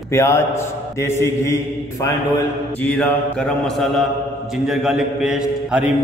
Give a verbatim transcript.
प्याज, देसी घी, refined oil, जीरा, गरम मसाला, जिंजर गार्लिक पेस्ट, हरी